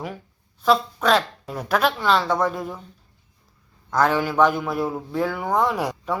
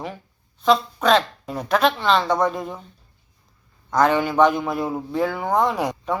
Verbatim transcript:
Subscribe એને ટટક ના દબાવી દેજો. આ એની બાજુમાં જે ઓલું બેલનું આવે ને